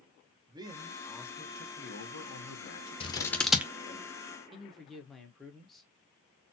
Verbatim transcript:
Then Oscar took me over on her bachelor party. Can you forgive my imprudence?